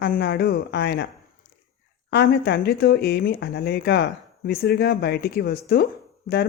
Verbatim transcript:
అన్నాడు ఆయన. ఆమె తండ్రితో ఏమీ అనలేక విసురుగా బయటికి వస్తూ ధర్మ